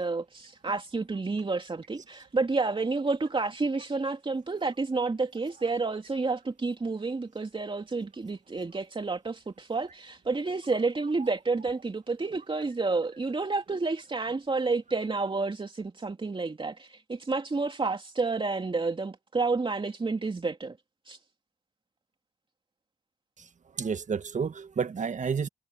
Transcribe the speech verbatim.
uh, ask you to leave or something. But yeah, when you go to Kashi Vishwanath temple, that is not the case. There also you have to keep moving because there also it, it, it gets a lot of footfall. But it is relatively better than Tirupati because uh, you don't have to like stand for like ten hours or sim- something like that. It's much more faster and uh, the crowd management is better. Yes, that's true. But I, I just